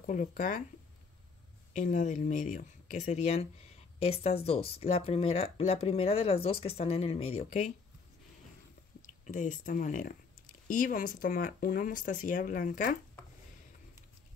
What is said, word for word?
colocar en la del medio, que serían estas dos, la primera, la primera de las dos que están en el medio, ¿ok? De esta manera. Y vamos a tomar una mostacilla blanca